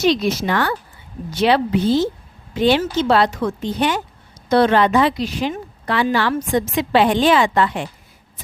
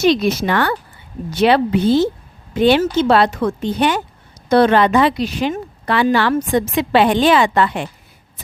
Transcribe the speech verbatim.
श्री कृष्णा, जब भी प्रेम की बात होती है तो राधा कृष्ण का नाम सबसे पहले आता है।